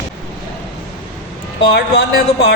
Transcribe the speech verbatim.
part one है तो part